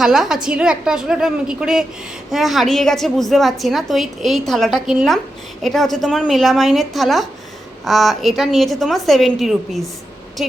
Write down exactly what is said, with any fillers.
থালা ছিল একটা, আসলে ওটা কী করে হারিয়ে গেছে বুঝতে পারছি না। তো এই এই থালাটা কিনলাম, এটা হচ্ছে তোমার মেলামাইনের থালা, এটা নিয়েছে তোমার সেভেন্টি রুপিস। ঠিক